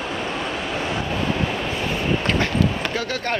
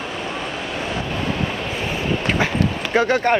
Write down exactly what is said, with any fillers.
Go, go, go.